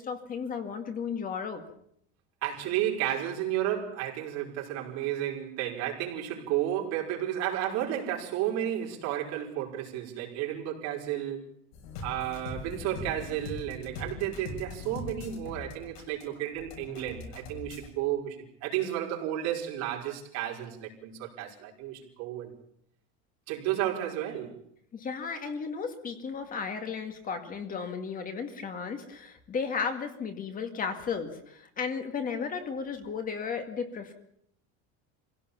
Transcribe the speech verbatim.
of things I want to do in Europe. Actually, casuals in Europe, I think is- that's an amazing thing. I think we should go be- be- because I've, I've heard like there are so many historical fortresses like Edinburgh Castle, uh, Windsor Castle, and like I mean there, there, there are so many more. I think it's like located in England. I think we should go. We should. I think it's one of the oldest and largest castles, like Windsor Castle. I think we should go and check those out as well. Yeah, and you know, speaking of Ireland, Scotland, Germany, or even France, they have this medieval castles. And whenever a tourist go there, they prefer